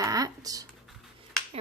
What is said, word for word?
at.